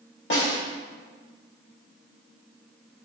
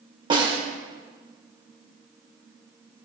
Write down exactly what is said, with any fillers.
(no speech)